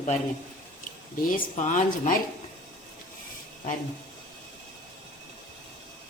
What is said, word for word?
பாருங்க, அப்படியே ஸ்பாஞ்சு மாதிரி பாருங்க.